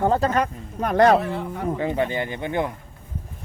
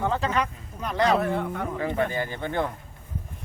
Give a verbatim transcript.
เราจังคักนั่นแล้วเรื่องประเดี๋ยวเดี๋ยวเพิ่นโย